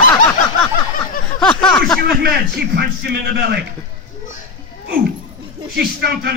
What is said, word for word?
Oh, she was mad. She punched him in the belly. Ooh, she stomped on